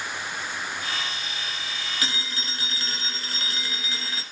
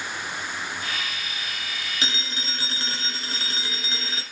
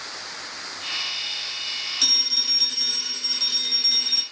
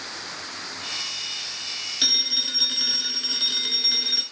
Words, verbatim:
(no speech)